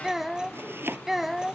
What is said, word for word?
Uh, uh.